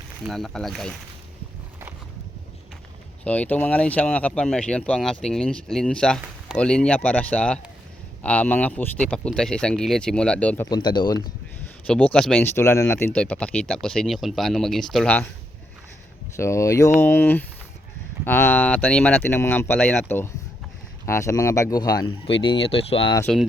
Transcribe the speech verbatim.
na nakalagay. So itong mga linsa mga ka-farmers, yun po ang ating linsa o linya para sa uh, mga poste papunta sa isang gilid, simula doon papunta doon. So bukas ma-installan na natin to, ipapakita ko sa inyo kung paano mag-install ha. So yung uh, taniman natin ng mga ampalaya na to, uh, sa mga baguhan, pwede nyo ito uh, sundan